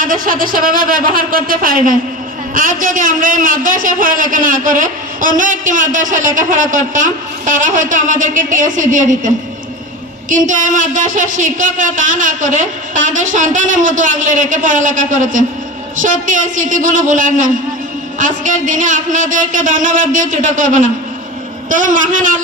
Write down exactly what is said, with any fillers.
আমাদের সাথে সেভাবে ব্যবহার করতে পারি না। আর যদি আমরা এই মাদ্রাসায় পড়ালেখা না করে অন্য একটি মাদ্রাসায় লেখাপড়া করতাম, তারা হয়তো আমাদেরকে টিএসসি দিয়ে দিতেন। কিন্তু এই মাদ্রাসার শিক্ষকরা তা না করে তাদের সন্তানের মতো আগলে রেখে পড়ালেখা করেছেন। সত্যি এই স্মৃতিগুলো ভোলার না। আজকের দিনে আপনাদেরকে ধন্যবাদ দিয়ে ছোট করবো না। তো মহান